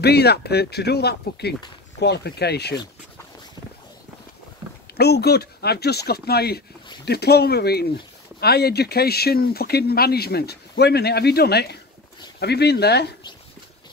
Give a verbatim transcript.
Be that picture, do that fucking qualification. Oh good, I've just got my diploma in higher education fucking management. Wait a minute, have you done it? Have you been there?